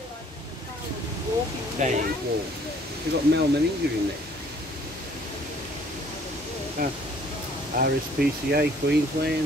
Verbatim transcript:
There you go. You've got Mel Meninger in there. Ah, R S P C A Queensland.